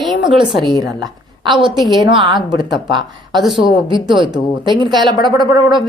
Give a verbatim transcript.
ಟೈಮ್ಗಳು ಸರಿ ಇರಲ್ಲ. ಆ ಹೊತ್ತಿಗೆ ಏನೋ ಆಗ್ಬಿಡ್ತಪ್ಪ, ಅದು ಸೊ ಬಿದ್ದೋಯ್ತು, ತೆಂಗಿನಕಾಯಿ ಎಲ್ಲ ಬಡ ಬಡ ಬಡ ಬಡ